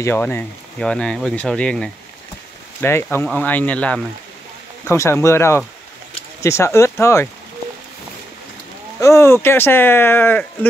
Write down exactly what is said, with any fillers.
Gió này, gió này, bừng sầu riêng này. Đấy, ông ông anh này làm này. Không sợ mưa đâu, chỉ sợ ướt thôi. Ừ, kẹo xe